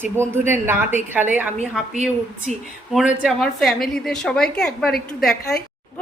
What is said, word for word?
বন্ধুদের না দেখালে আমি হাঁপিয়ে উঠছি, মনে হচ্ছে আমার ফ্যামিলিদের সবাইকে একবার একটু দেখাই।